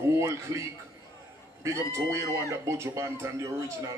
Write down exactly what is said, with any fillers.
Whole clique. Big up to Wayne Wonder, Buju Banton, the original